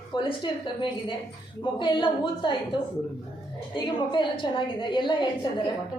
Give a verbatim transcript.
Cholesterol ಕಮ್ಮಿ ಆಗಿದೆ, ಮುಖ ಎಲ್ಲ ಊದ್ತಾ ಇತ್ತು, ಈಗ ಮುಖ ಎಲ್ಲ ಚೆನ್ನಾಗಿದೆ ಎಲ್ಲ ಹೇಳ್ತಿದ್ದಾರೆ.